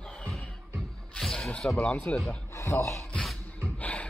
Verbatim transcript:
Nu sta balansen lite. Ja.